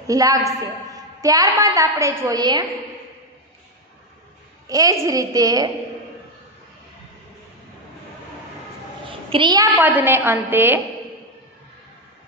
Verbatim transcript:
લાગશે. ત્યારબાદ આપણે જોઈએ એ જ રીતે ક્રિયાપદને અંતે